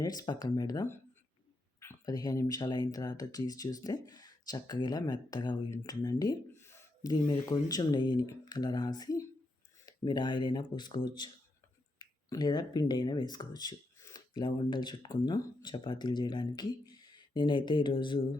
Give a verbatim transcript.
Minutes పక్కన పెడదాం. పదిహేను నిమిషాలు అయిన తర్వాత చీజ్ చూస్తే చక్కగా ఇలా మెత్తగా ఉంటుందండి. దీని మీద కొంచెం నెయ్యిని అలా రాసి మీరు ఆయిల్ అయినా పోసుకోవచ్చు, లేదా పిండి అయినా వేసుకోవచ్చు. ఇలా ఉండలు చుట్టుకుందాం చపాతీలు చేయడానికి. నేనైతే ఈరోజు